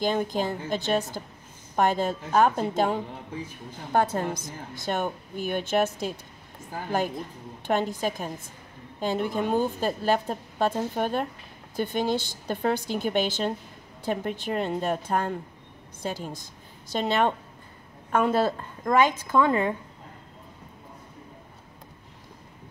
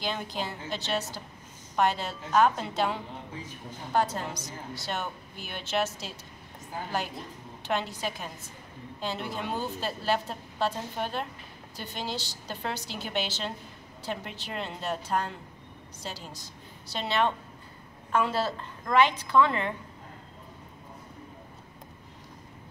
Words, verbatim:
Again, we can adjust by the up and down buttons. So we adjust it like twenty seconds. And we can move the left button further to finish the first incubation temperature and the time settings. So now on the right corner,